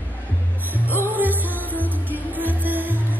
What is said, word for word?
(no speech)